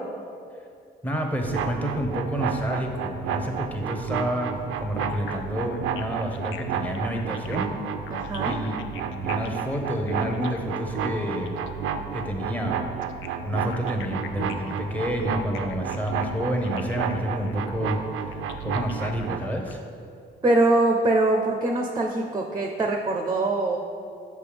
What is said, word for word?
Nada, pues te cuento que un poco nostálgico. Hace poquito estaba como recolectando una basura que tenía en mi habitación Ajá. y unas fotos, de un álbum de fotos que, que tenía, una foto de mí, de mí pequeño, cuando mi mamá estaba más joven y no sé, me puse como un poco, un poco nostálgico, ¿sabes? Pero, pero, ¿por qué nostálgico? ¿Qué te recordó